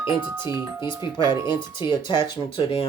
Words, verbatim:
entity. These people had an entity attachment to them.